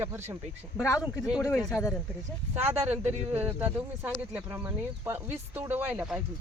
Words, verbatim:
फरशांपेक्षा. बरं अजून किती तोडे होईल साधारण तरी? साधारण तरी आता तुम्ही सांगितल्याप्रमाणे वीस तोडे व्हायला पाहिजे.